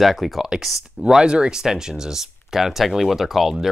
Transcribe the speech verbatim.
exactly called? Ex riser extensions is kind of technically what they're called. They're